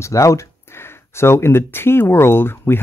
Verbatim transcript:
loud. So in the T world, we